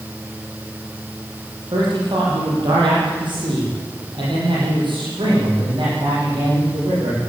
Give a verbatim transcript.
First he thought he would dart out to the sea, and then that he would spring with the net back again into the river